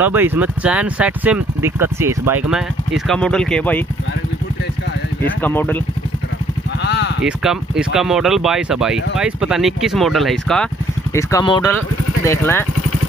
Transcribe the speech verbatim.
तो भाई इसमें चैन सेट से दिक्कत सी है इस बाइक में। इसका मॉडल क्या भाई? इसका मॉडल इसका इसका मॉडल बाईस है भाई। बाईस पता नहीं किस मॉडल है इसका। इसका मॉडल देख लें,